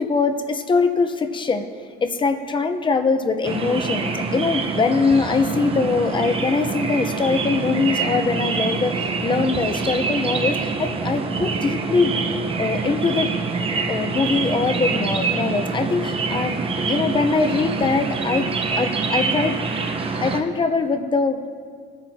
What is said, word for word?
Towards historical fiction, it's like time travels with emotions. You know, when I see the I, when I see the historical movies, or when I learn the learn the historical novels, I, I go deeply uh, into the uh, movie or the no- novels. I think um, you know, when I read that, I I, I try I time travel with the